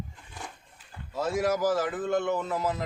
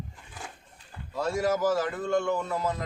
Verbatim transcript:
ఆదిలాబాద్ అడవులలో ఉన్నామన్న